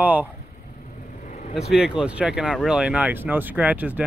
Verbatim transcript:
Oh, this vehicle is checking out really nice. No scratches,